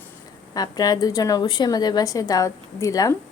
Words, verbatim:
আপনারা দুজন অবশ্যই আমাদের বাসায় দাওয়াত দিলাম।